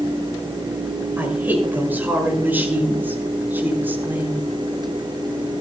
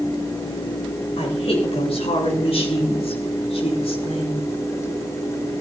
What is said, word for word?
I hate those horrid machines, she exclaimed.